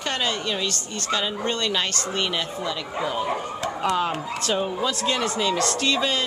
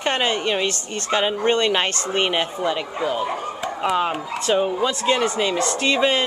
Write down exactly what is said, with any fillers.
Kind of, you know, he's he's got a really nice, lean, athletic build. Um, so once again, his name is Steven.